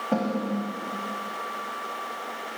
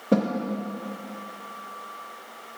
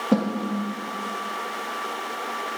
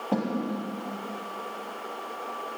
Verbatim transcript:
(no speech)